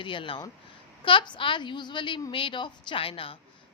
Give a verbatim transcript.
material noun. Cups are usually made of china.